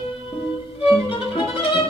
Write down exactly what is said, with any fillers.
(no speech)